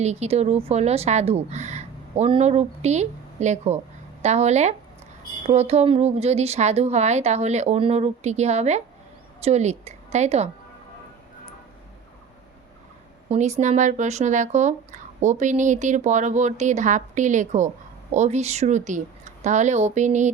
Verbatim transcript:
লিখিত রূপ হলো সাধু। অন্য রূপটি লেখো। তাহলে প্রথম রূপ যদি সাধু হয় তাহলে অন্য রূপটি কী হবে? চলিত, তাই তো। উনিশ নাম্বার প্রশ্ন দেখো, অপিনিহিতির পরবর্তী ধাপটি লেখো। অভিশ্রুতি। তাহলে অপিনিহিতি